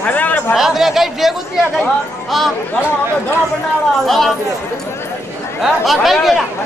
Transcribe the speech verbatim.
हमरे कई टेगुतिया कई हां गला गला पड़ने वाला हां हां कई गेरा